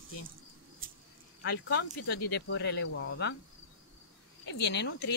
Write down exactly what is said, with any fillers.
Ha il compito di deporre le uova e viene nutrita